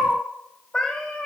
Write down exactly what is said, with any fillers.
(no speech)